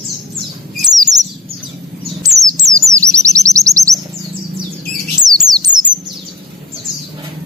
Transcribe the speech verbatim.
(no speech)